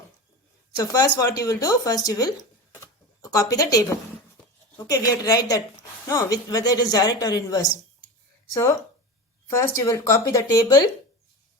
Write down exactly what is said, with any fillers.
So first what you will do, first you will copy the table. Okay, we have to write that, no, with whether it is direct or inverse. So first you will copy the table